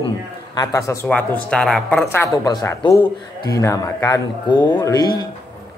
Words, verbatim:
atas sesuatu secara per satu persatu dinamakan kuli